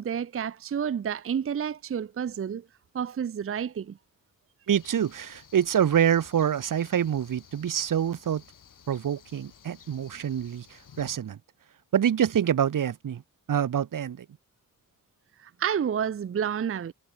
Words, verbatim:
They captured the intellectual puzzle of his writing. Me too. It's a rare for a sci-fi movie to be so thought-provoking and emotionally resonant. What did you think about the ending? Uh, about the ending? I was blown away.